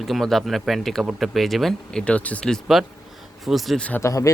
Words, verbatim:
সিল্কের মধ্যে আপনারা প্যান্টের কাপড়টা পেয়ে যাবেন। এটা হচ্ছে স্লিভস পার্ট, ফুল স্লিভস হাতা হবে।